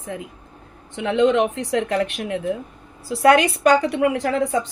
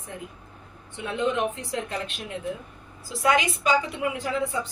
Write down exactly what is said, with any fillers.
சரி. ஸோ நல்ல ஒரு ஆஃபீஸ் வேர் கலெக்ஷன் இது. ஸோ சாரீஸ் பார்க்கறதுக்கு நம்ம சேனலை சப்ஸ்கிரைப்